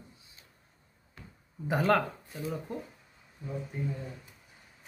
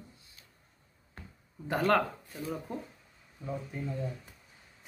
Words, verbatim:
दहला चालू रखो। तीन हजार